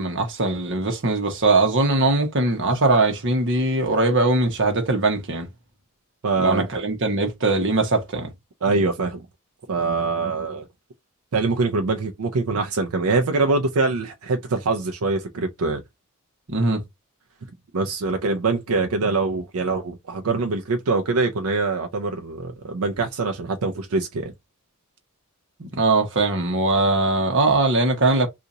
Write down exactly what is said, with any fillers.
من احسن الانفستمنتس، بس اظن ان هو ممكن عشرة على عشرين دي قريبة قوي من شهادات البنك يعني، ف لو انا اتكلمت ان قيمة القيمة ثابتة يعني. ايوه فاهم. ف يعني ممكن يكون البنك ممكن يكون احسن كمان، يعني الفكره برضو فيها ال- حته الحظ شويه في الكريبتو يعني. مهم. بس لكن البنك كده لو يعني لو هقارنه بالكريبتو او كده يكون هي يعتبر بنك احسن عشان حتى ما فيهوش ريسك يعني. اه فاهم و اه اه لان كمان